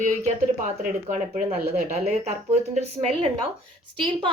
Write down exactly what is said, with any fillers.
ഉപയോഗിക്കാത്തൊരു പാത്രം എടുക്കുകയാണ് എപ്പോഴും നല്ലത് കേട്ടോ. അല്ലെങ്കിൽ കർപ്പൂരത്തിൻ്റെ ഒരു സ്മെൽ ഉണ്ടാവും. സ്റ്റീൽ